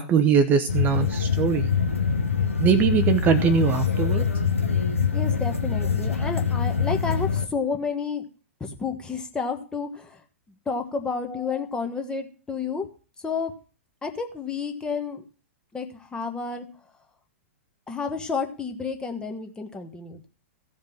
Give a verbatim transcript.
To hear this now story. Maybe we can continue afterwards. Yes, definitely. And I like I have so many spooky stuff to talk about you and conversate to you. So I think we can like have our have a short tea break and then we can continue.